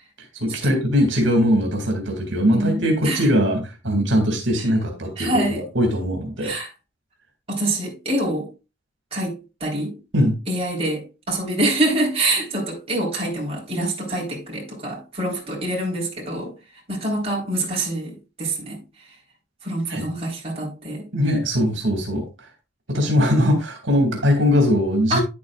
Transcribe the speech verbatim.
そのふたりとね、違うものが出された時は、ま、大抵こっちが、あの、ちゃんと指定しなかったっていうことがはい。多いと思うので。私、絵を描いたり、うん。エーアイ で遊びでちょっと絵を描いてもらイラスト描いてくれとか、プロンプト入れるんですけど、なかなか難しいですね。プロンプトの書き方って。ね、そうそうそう。私もあの、このアイコン画像をじあ